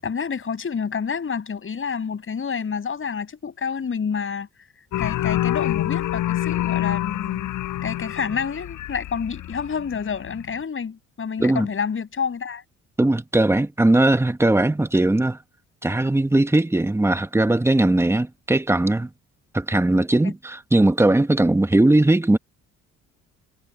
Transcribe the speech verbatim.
Cảm giác đấy khó chịu nhỉ? Cảm giác mà, kiểu, ý là một cái người mà rõ ràng là chức vụ cao hơn mình mà cái cái cái độ hiểu biết và cái sự, gọi là, ừm, cái cái khả năng ấy lại còn bị hâm hâm, dở dở lại còn kém hơn mình, mà mình lại Đúng rồi, còn phải làm việc cho người ta. đúng rồi, cơ bản anh nói cơ bản mà chịu nó chả có miếng lý thuyết vậy, mà thật ra bên cái ngành này á, cái cần á, thực hành là chính, nhưng mà cơ bản phải cần một hiểu lý thuyết